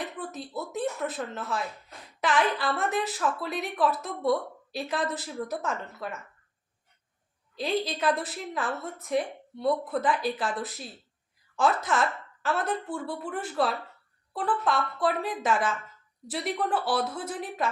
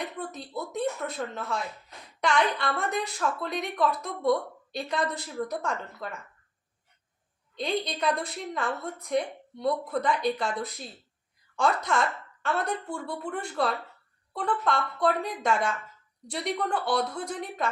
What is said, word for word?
প্রতি অতি প্রসন্ন হয়। তাই আমাদের সকলেরই কর্তব্য একাদশী ব্রত পালন করা। এই একাদশীর নাম হচ্ছে মোক্ষদা একাদশী। অর্থাৎ আমাদের পূর্বপুরুষগণ কোনো পাপ কর্মের দ্বারা যদি কোনো অধোজনী